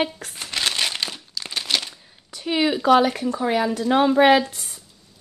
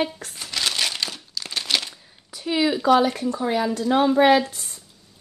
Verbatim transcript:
eggs, two garlic and coriander naan breads,